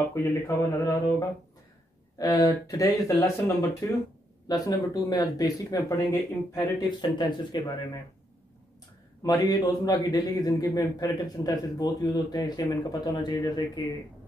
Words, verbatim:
आपको ये लिखा हुआ नजर आ रहा होगा। Today is the lesson number two. Lesson number two में आज बेसिक में पढ़ेंगे इम्पेरेटिव सेंटेंसेस के बारे में। हमारी ये रोजमर्रा की डेली की जिंदगी में इम्पेरेटिव सेंटेंसेस बहुत यूज होते हैं, इसलिए हमें इनका पता होना चाहिए। जैसे कि